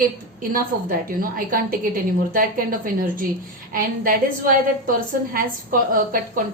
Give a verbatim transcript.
enough of that, you know, I can't take it anymore, that kind of energy. And that is why that person has uh, cut contact